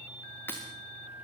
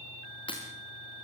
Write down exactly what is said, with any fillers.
(no speech)